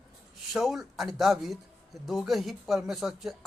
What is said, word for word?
शौल आणि दावीद हे दोघंही परमेश्वराचे